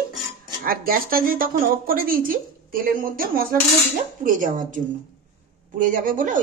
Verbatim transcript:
আর গ্যাসটা যে তখন অফ করে দিয়েছি তেলের মধ্যে মশলাগুলো দিলে পুড়ে যাওয়ার জন্য, পুড়ে যাবে বলে